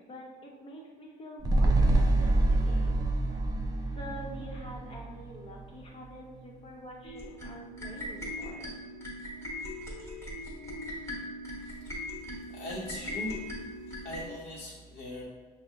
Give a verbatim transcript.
but it makes me feel more connected to the game. So, do you have any lucky habits before watching or playing sport? I do. I always wear